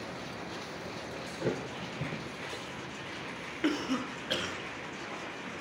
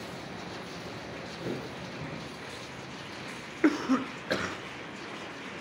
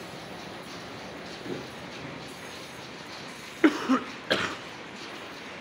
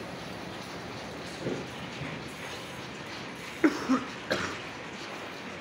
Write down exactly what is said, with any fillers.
(no speech)